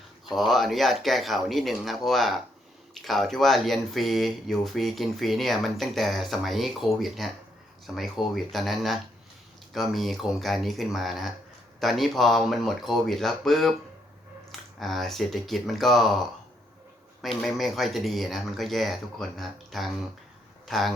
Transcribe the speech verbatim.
ขออนุญาตแก้ข่าวนิดนึงครับเพราะว่าข่าวที่ว่าเรียนฟรีอยู่ฟรีกินฟรีเนี่ยมันตั้งแต่สมัยโควิดเนี่ยสมัยโควิดตอนนั้นนะก็มีโครงการนี้ขึ้นมานะฮะตอนนี้พอมันหมดโควิดแล้วปุ๊บอ่าเศรษฐกิจมันก็ไม่ไม่ไม่ค่อยจะดีนะมันก็แย่ทุกคนนะทางทาง